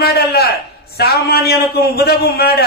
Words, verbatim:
மேடல்ல, சாமானியனுக்கும் உதவும் மேடை.